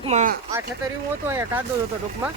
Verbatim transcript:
ટૂંકમાં આ ખેતર એવું હતું, અહીંયા કાદવ હતો ટૂંકમાં,